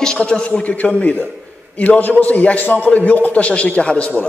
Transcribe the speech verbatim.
hech qachon sulhga ko'nmaydi. Iloji bo'lsa yakson qilib yo'q qilib tashlashga haris bo'ladi.